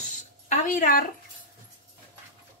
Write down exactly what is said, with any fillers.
a virar